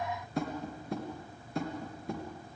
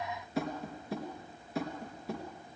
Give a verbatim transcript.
(no speech)